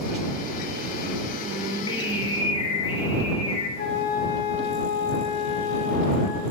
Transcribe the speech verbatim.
(no speech)